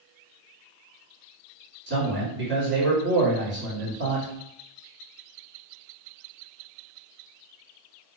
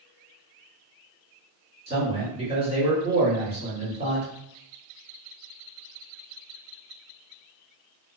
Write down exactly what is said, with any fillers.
Some went because they were poor in Iceland and thought,